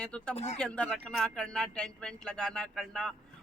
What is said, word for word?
तो तंबू के अंदर रखना करना, टेंट वेंट लगाना करना,